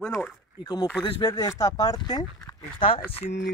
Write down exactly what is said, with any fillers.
Bueno, y como podéis ver, esta parte está sin